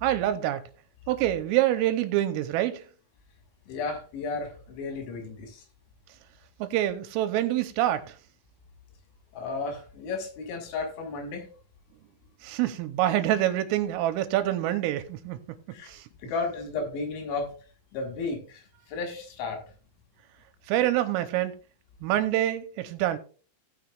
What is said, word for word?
I love that. Okay, we are really doing this, right? Yeah, we are really doing this. Okay, so when do we start? Uh, yes, we can start from Monday Why does everything always start on Monday? because this is the beginning of the week, fresh start. Fair enough, my friend. Monday, it's done.